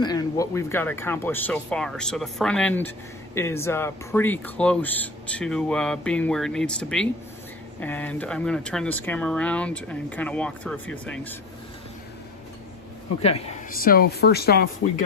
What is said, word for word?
and what we've got accomplished so far. So the front end is uh, pretty close to uh, being where it needs to be. And I'm gonna turn this camera around and kind of walk through a few things. Okay, so first off, we got